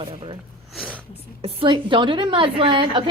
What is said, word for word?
Whatever. Sleep. Don't do it in muslin. Okay.